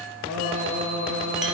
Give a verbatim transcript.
(no speech)